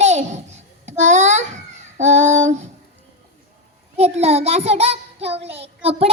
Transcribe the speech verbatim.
घेतलं घासोडं ठेवले कपडे